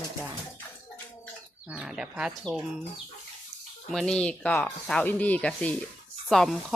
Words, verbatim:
จ้ะอ่าเดี๋ยวพาชมเมื่อนี้ก็สาวอินดี้กับสี่ซอม